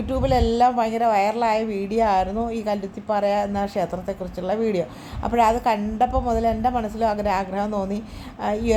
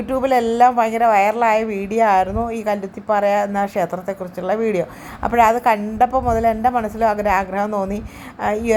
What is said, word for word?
യൂട്യൂബിലെല്ലാം ഭയങ്കര വൈറലായ വീഡിയോ ആയിരുന്നു ഈ കല്ലുത്തിപ്പാറ എന്ന ക്ഷേത്രത്തെക്കുറിച്ചുള്ള വീഡിയോ. അപ്പോഴത് കണ്ടപ്പോൾ മുതൽ എൻ്റെ മനസ്സിലും ഒരു ആഗ്രഹം തോന്നി ഈ